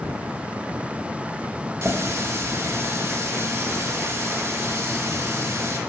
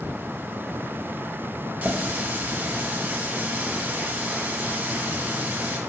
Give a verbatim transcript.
(no speech)